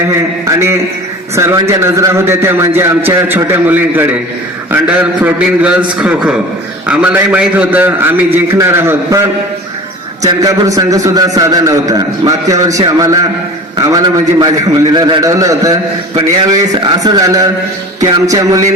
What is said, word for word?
आणि सर्वांच्या नजरा होत्या त्या म्हणजे आमच्या छोट्या मुलींकडे. Under fourteen girls kho kho. आम्हालाही माहित होतं आम्ही जिंकणार आहोत, पण चनकापूर संघ सुद्धा साधा नव्हता. मागच्या वर्षी आम्हाला आम्हाला म्हणजे माझ्या मुलीला रडवलं होतं, पण यावेळेस असं झालं की आमच्या मुली